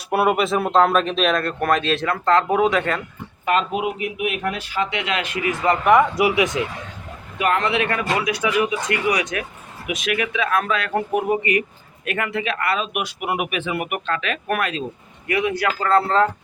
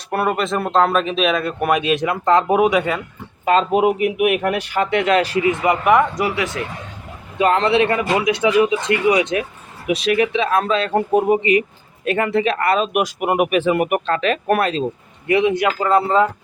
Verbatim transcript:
পনেরো পেসের মতো আমরা কিন্তু এর আগে কমাই দিয়েছিলাম, তারপরেও দেখেন তারপরেও কিন্তু এখানে সাথে যায় সিরিজ বাল্বটা জ্বলতেছে। তো আমাদের এখানে ভোল্টেজটা যেহেতু ঠিক রয়েছে, তো সেক্ষেত্রে আমরা এখন করব কি, এখান থেকে আরও দশ পনেরো পেসের মতো কাটে কমাই দিব। যেহেতু হিসাব করেন আপনারা